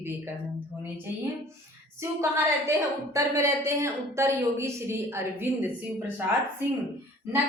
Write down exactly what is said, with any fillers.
विवेकानंद होने चाहिए। शिव कहाँ रहते हैं? उत्तर में रहते हैं। उत्तर योगी श्री अरविंद शिव प्रसाद सिंह।